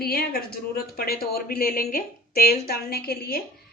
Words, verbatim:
लिए अगर ज़रूरत पड़े तो और भी ले लेंगे। तेल तलने के लिए